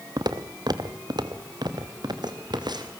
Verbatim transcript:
(no speech)